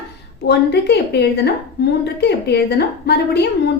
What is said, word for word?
ஒன்றுக்கு எப்படி எழுதணும், மூன்றுக்கு எப்படி எழுதணும், மறுபடியும் மூன்று